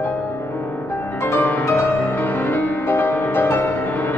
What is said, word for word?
(no speech)